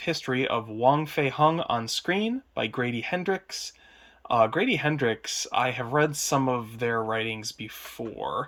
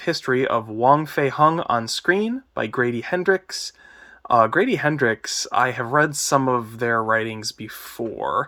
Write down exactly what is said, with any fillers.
history of Wong Fei Hung on Screen by Grady Hendrix. Uh, Grady Hendrix, I have read some of their writings before.